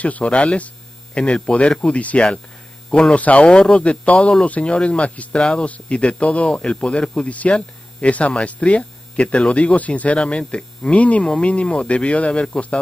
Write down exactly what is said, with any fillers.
orales en el Poder Judicial, con los ahorros de todos los señores magistrados y de todo el Poder Judicial, esa maestría, que te lo digo sinceramente, mínimo, mínimo debió de haber costado